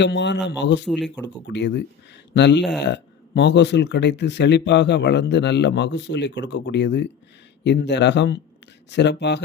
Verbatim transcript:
அதிகமான மகசூலை கொடுக்கக்கூடியது. நல்ல மகசூல் கிடைத்து செழிப்பாக வளர்ந்து நல்ல மகசூலை கொடுக்கக்கூடியது. இந்த ரகம் சிறப்பாக